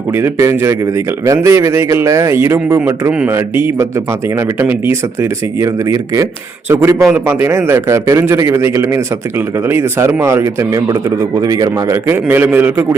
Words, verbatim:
கூடியது பெருஞ்சீரக விதைகள். வெந்தய விதைகளில் இரும்பு மற்றும் டி பத்து பார்த்தீங்கன்னா விட்டமின் டி சத்து இருந்து இருக்குது. ஸோ குறிப்பாக வந்து பார்த்தீங்கன்னா இந்த பெருஞ்சீரக விதைகளுமே இந்த சத்துக்கள் இருக்கிறதால இது சரும ஆரோக்கியத்தை மேம்படுத்துறதுக்கு உதவிகரமாக இருக்குது. மேலும் இதில் இருக்கக்கூடிய